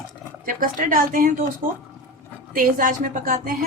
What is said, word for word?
जब कस्टर्ड डालते हैं तो उसको तेज आंच में पकाते हैं